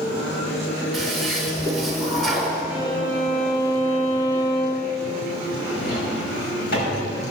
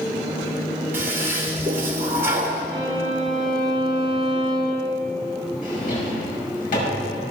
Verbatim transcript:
(no speech)